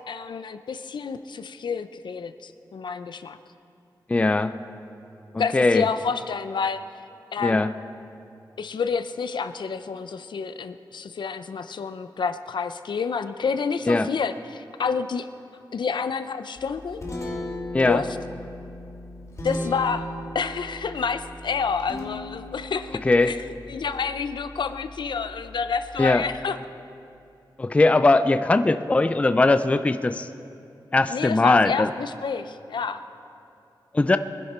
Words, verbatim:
Ähm, ein bisschen zu viel geredet für meinen Geschmack. Ja, Kannst es dir okay. auch vorstellen, weil, ähm, Ja. ich würde jetzt nicht am Telefon so viel in so viel an Informationen gleich preisgeben. Also, ich rede nicht so Ja. viel. Also, die die eineinhalb Stunden Ja. plus das war meistens er. Also, das Okay. ich habe eigentlich nur kommentiert und der Rest war Ja. er. Okay, aber ihr kanntet euch oder war das wirklich das Ne, erste das war das Mal, erste da Gespräch, ja. Und da